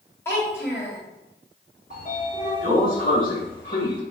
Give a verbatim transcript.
Enter. Doors closing, please.